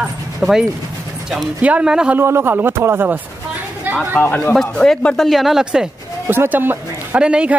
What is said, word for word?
तो भाई यार मैं ना हलवा हलवा खा लूंगा थोड़ा सा बस, बस एक बर्तन लिया ना अलग से, उसमें चम्मच, अरे नहीं